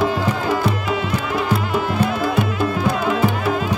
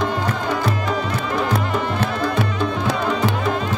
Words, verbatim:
(no speech)